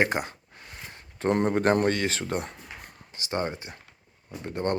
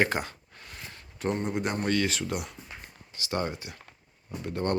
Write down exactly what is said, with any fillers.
То ми будемо її сюди ставити, аби давало